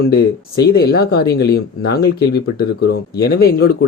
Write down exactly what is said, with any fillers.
கொண்டு செய்த எல்லா காரியங்களையும் நாங்கள் கேள்விப்பட்டிருக்கிறோம். எனவே எங்களோடு கூட